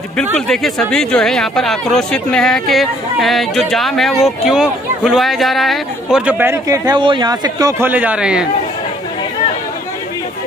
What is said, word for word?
बिल्कुल देखिए, सभी जो है यहाँ पर आक्रोशित में है कि जो जाम है वो क्यों खुलवाया जा रहा है और जो बैरिकेड है वो यहाँ से क्यों खोले जा रहे हैं।